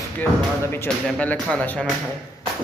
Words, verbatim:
उसके बाद अभी चलते हैं, पहले खाना शाना खाएं।